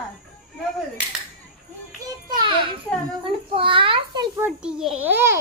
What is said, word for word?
Parcel போட்டியே.